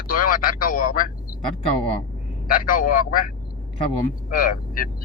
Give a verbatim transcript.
ตัวมาตัดเก่าออกไหมตัดเก่าออกตัดเก่าออกไหมครับผมเออ